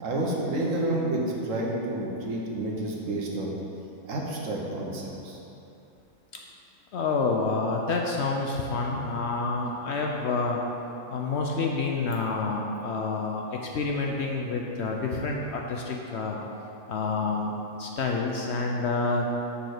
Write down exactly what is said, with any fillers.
I was playing around with trying to create images based on abstract concepts. Oh, uh, that sounds fun. Uh, I have uh, uh, mostly been uh, uh, experimenting with uh, different artistic uh, um, styles, and uh,